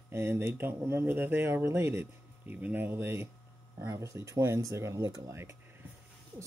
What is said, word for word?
and they don't remember that they are related. Even though they are obviously twins, they're going to look alike.